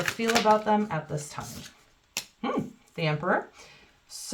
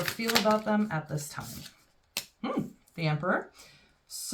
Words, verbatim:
feel about them at this time. Hmm, the Emperor. So